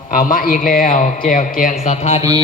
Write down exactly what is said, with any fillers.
เอามาอีกแล้วแก้วแกนศรัทธาดี